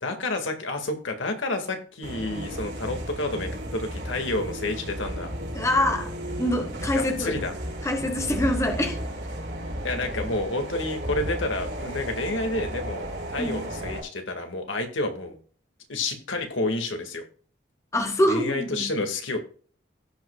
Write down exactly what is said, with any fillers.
だからさっき、あ、そっか、だからさっき、そのタロットカードめくった時、太陽の聖地出たんだ。ああ、解説。だ解説してください。いや、なんかもう本当にこれ出たら、なんか恋愛で、でも太陽の聖地出たら、もう相手はもう、しっかり好印象ですよ。あ、そう。恋愛としての好きを